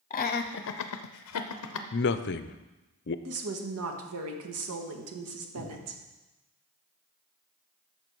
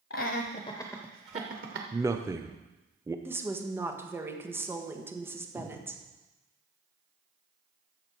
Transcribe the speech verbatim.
Nothing. Wh- This was not very consoling to Missus Bennet.